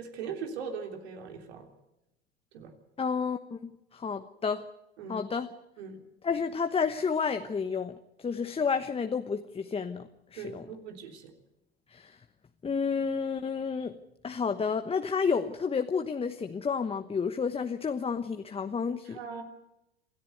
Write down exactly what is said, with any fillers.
肯定是所有东西都可以往里放，对吧？嗯，好的，好的。嗯，但是它在室外也可以用，就是室外、室内都不局限的使用，都不局限。嗯，好的。那它有特别固定的形状吗？比如说像是正方体、长方体？它